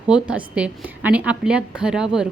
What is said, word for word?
होत असते आणि आपल्या घरावर